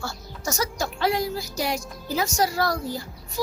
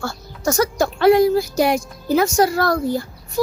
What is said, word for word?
تصدق على المحتاج بنفس الراضية.